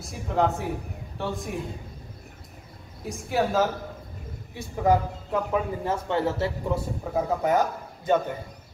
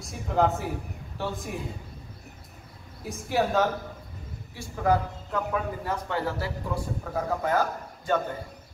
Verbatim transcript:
इसी प्रकार से तुलसी है, इसके अंदर किस प्रकार का पर्ण विन्यास पाया जाता है, क्रॉस प्रकार का पाया जाता है।